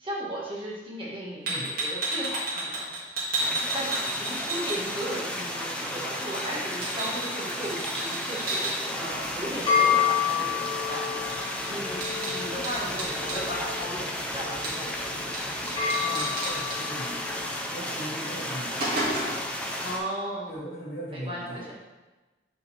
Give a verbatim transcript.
像我其实经典电影里面我觉得最好看的，但是其实今年所有的电影里面，我是我感觉相对会就是有点觉得你你的话你就觉得把它超越一下。哦，没关系。